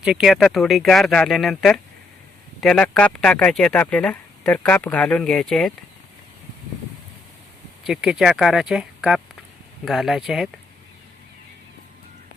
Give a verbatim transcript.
चिकी आता थोडी गार झाल्यानंतर त्याला काप टाकायचे आहेत आपल्याला, तर काप घालून घ्यायचे आहेत. चिक्कीच्या आकाराचे काप घालायचे आहेत.